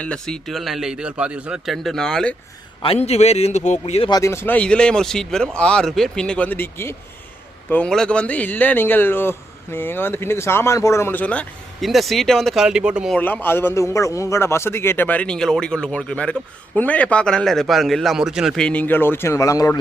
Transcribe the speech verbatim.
நல்ல சீட்டுகள் நல்ல இதுகள் பார்த்தீங்கன்னு சொன்னால் ரெண்டு நாலு அஞ்சு பேர் இருந்து போகக்கூடியது பார்த்தீங்கன்னு சொன்னால் இதுலேயும் ஒரு சீட் வரும் ஆறு பேர் பின்னுக்கு வந்து டிக்கி இப்போ உங்களுக்கு வந்து இல்லை நீங்கள் நீங்கள் வந்து பின்னுக்கு சாமான் போடணும்னு சொன்னால் இந்த சீட்டை வந்து கழட்டி போட்டு போடலாம் அது வந்து உங்கள் உங்களோட வசதிக்கு ஏற்ற மாதிரி நீங்கள் ஓடிக்கொண்டு கொடுக்குற மாதிரி இருக்கும் உண்மையிலே பார்க்க நல்லா இது பாருங்கள் எல்லாம் ஒரிஜினல் பெயிண்டிங்கள் ஒரிஜினல் வளங்களோட